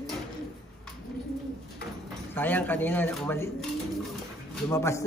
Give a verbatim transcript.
Sayang kanina umali. Lumabas na.